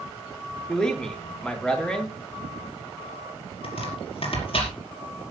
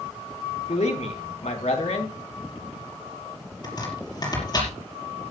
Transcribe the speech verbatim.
Believe me, my brethren,